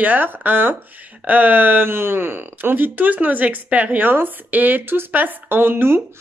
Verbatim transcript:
Hein. Euh, on vit tous nos expériences et tout se passe en nous.